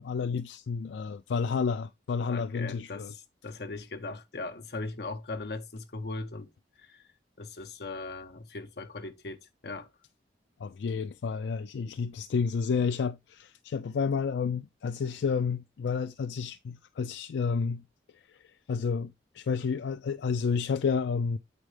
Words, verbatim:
Allerliebsten äh, Valhalla, Valhalla Okay, Vintage oder. das, das hätte ich gedacht. Ja, das habe ich mir auch gerade letztens geholt und das ist äh, auf jeden Fall Qualität. Ja. Auf jeden Fall, ja. Ich, ich liebe das Ding so sehr. Ich habe ich hab auf einmal, ähm, als ich, ähm, weil als, als ich, als ich, ähm, also ich weiß nicht, al- also ich habe ja, ähm,